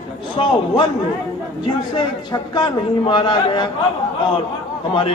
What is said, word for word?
सौ वन में जिनसे एक छक्का नहीं मारा गया और हमारे